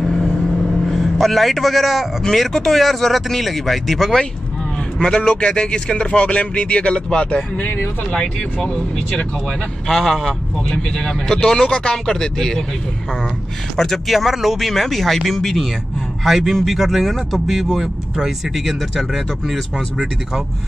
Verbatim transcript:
और लाइट वगैरह मेरे को तो यार जरूरत नहीं लगी भाई। दीपक भाई मतलब लोग कहते हैं कि इसके अंदर फॉग लैंप नहीं दिया, गलत बात है। नहीं नहीं, वो तो लाइट ही नीचे रखा हुआ है ना। हाँ हाँ हाँ, फॉग लैंप की जगह में तो दोनों का काम कर देती है। हाँ, और जबकि हमारा लो बीम है, अभी हाई बीम भी नहीं है। हाई बीम भी कर लेंगे ना तो भी वो ट्राई सिटी के अंदर चल रहे हैं तो अपनी रिस्पॉन्सिबिलिटी दिखाओ।